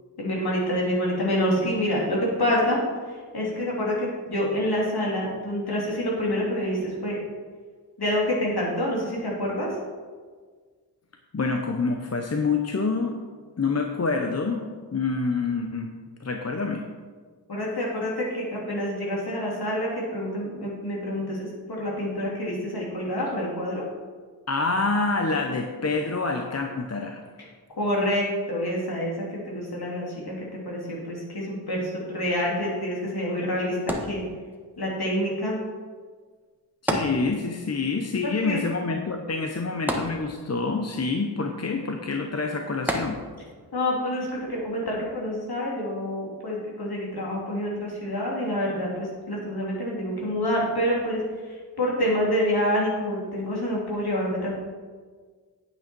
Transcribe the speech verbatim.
de mi hermanita, de mi hermanita menor. Sí, mira, lo que pasa es que recuerda que yo en la sala, tú entraste y lo primero que me viste fue de algo que te encantó, no sé si te acuerdas. Bueno, como fue hace mucho, no me acuerdo. Mm, recuérdame. Acuérdate, acuérdate que apenas llegaste a la sala, que pregunta- me, me preguntaste por la pintura que viste ahí colgada, por el cuadro. Ah, la de Pedro Alcántara. Correcto, esa, esa que te gusta, la, la chica que te pareció pues que súper su- real, que tienes que ser muy realista, que la técnica. Sí, sí, sí, sí, en ese Porque, momento, en ese momento me gustó, sí. ¿Por qué? ¿Por qué lo traes a colación? no, pues es que te quería comentar que pues no sabes, yo pues conseguí trabajo pues en otra ciudad y la verdad pues lastimosamente me tengo que mudar, pero pues por temas de viaje y como tengo eso no puedo llevarme